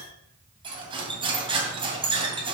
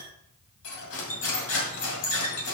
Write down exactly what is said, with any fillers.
(no speech)